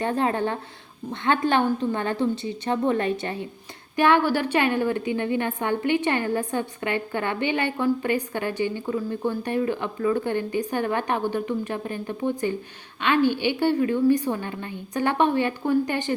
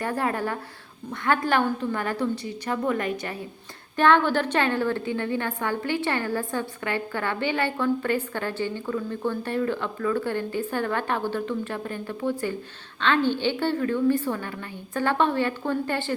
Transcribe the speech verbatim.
त्या झाडाला हात लावून तुम्हाला तुमची इच्छा बोलायची आहे। त्या अगोदर चॅनलवरती नवीन असाल प्लीज चॅनलला सबस्क्राईब करा, बेल आयकॉन प्रेस करा, जेणेकरून मी कोणता व्हिडिओ अपलोड करेन ते सर्वात अगोदर तुमच्यापर्यंत पोहोचेल आणि एकही व्हिडिओ मिस होणार नाही। चला पाहूयात कोणते असे